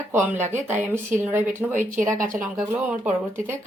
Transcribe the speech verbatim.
কম লাগে, তাই আমি শিলনোড়ায় বেটে নেবো। এই চেরা কাঁচা লঙ্কাগুলো আমার পরবর্তীতে